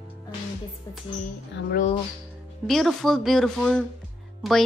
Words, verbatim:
अनि त्यसपछि हाम्रो ब्युटिफुल ब्युटिफुल